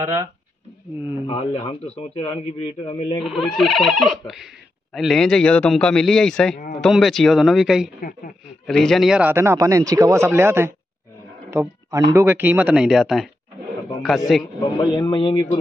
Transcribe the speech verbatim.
हाल हम तो सोच रहे हैं कि ब्रीडर हमें लेंगे तो तीस पैंतीस का ले जाइए तो तुमका मिली है इससे हाँ। तुम बेचियो दोनों भी कई रीजन ये आते ना अपन इंची कवा सब ले आते हैं तो अंडू की कीमत नहीं देते हैं खस्सी